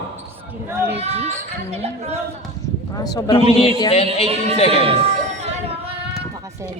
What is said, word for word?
Skin allergy. Hmm. Ah, sobrang init yan. Baka